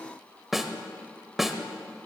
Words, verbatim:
(no speech)